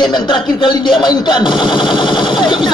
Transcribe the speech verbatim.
yang terakhir kali dia mainkan.